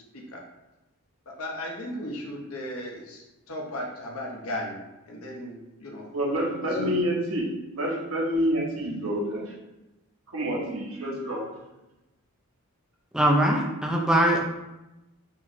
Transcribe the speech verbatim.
Speaker. But, but I think we should uh, stop at Habari Gani and then, you know. Well, let, let me uh, see. Let, let me uh, see go then. Come on, see. Let's go. All right. Habari